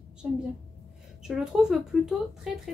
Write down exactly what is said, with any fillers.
J'aime bien. Je le trouve plutôt très très